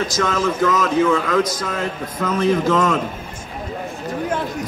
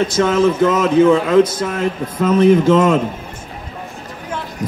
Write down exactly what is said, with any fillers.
Child of God, you are outside the family of God.